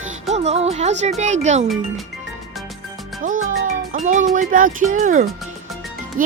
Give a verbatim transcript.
Hello, how's your day going? Hello, I'm all the way back here.